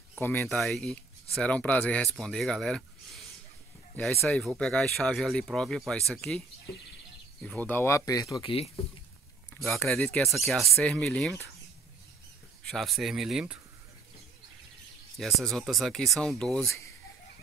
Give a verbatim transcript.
comentar aí, será um prazer responder, galera. E é isso aí, vou pegar a chave ali própria para isso aqui e vou dar o aperto aqui. Eu acredito que essa aqui é a seis milímetros, chave seis milímetros, e essas outras aqui são doze.